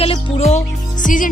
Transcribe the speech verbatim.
পুরো সিজন